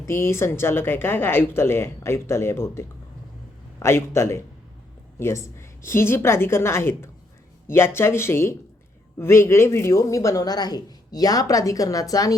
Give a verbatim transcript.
ती संचालक आहे काय काय आयुक्तालय आहे आयुक्तालय आहे बहुतेक आयुक्तालय येस. ही जी प्राधिकरणं आहेत याच्याविषयी वेगळे व्हिडिओ मी बनवणार आहे. या प्राधिकरणाचा आणि